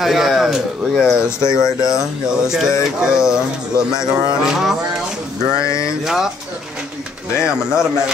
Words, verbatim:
We got, we got steak right there. Got a little okay, steak, okay. uh, little macaroni, uh-huh. Green. Yeah. Damn, another macaroni.